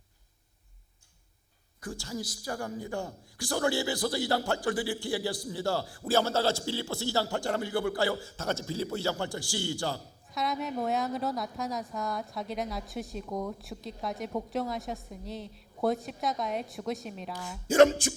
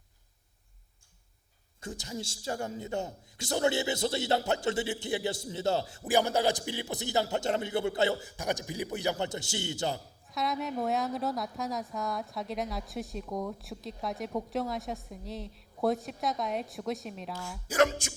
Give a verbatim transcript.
그 잔이 십자가입니다. 그래서 오늘 예배소서 이 장 팔 절도 이렇게 얘기했습니다. 우리 한번 다 같이 빌립보서 이 장 팔 절 한번 읽어볼까요? 다 같이 빌립보 이 장 팔 절 시작. 사람의 모양으로 나타나사 자기를 낮추시고 죽기까지 복종하셨으니 곧 십자가에 죽으심이라. 여러분